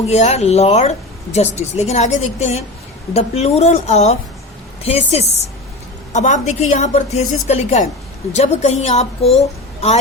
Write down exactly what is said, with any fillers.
हो गया Lord justice. लेकिन आगे देखते हैं द प्लूरल ऑफ थेसिस। अब आप देखिए यहाँ पर थेसिस का लिखा है, जब कहीं आपको